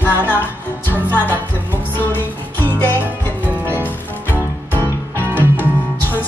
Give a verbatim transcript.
않아. 천사 같은 목소리 기대했는데 천사